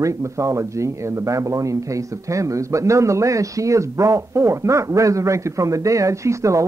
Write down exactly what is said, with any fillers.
Greek mythology and the Babylonian case of Tammuz, but nonetheless she is brought forth, not resurrected from the dead, she's still alive.